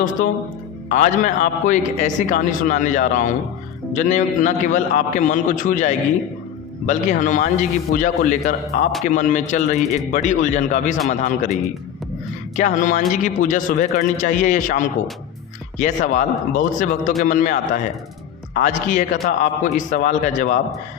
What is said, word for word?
दोस्तों, आज मैं आपको एक ऐसी कहानी सुनाने जा रहा हूँ जो न केवल आपके मन को छू जाएगी बल्कि हनुमान जी की पूजा को लेकर आपके मन में चल रही एक बड़ी उलझन का भी समाधान करेगी। क्या हनुमान जी की पूजा सुबह करनी चाहिए या शाम को? यह सवाल बहुत से भक्तों के मन में आता है। आज की यह कथा आपको इस सवाल का जवाब